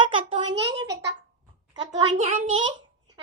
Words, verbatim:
Ketuanya nih, ketuanya nih.